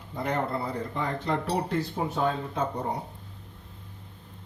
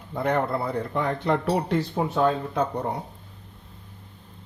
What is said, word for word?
நிறையா விடுற மாதிரி இருக்கும். ஆக்சுவலாக டூ டீஸ்பூன்ஸ் ஆயில் விட்டால் போகிறோம்.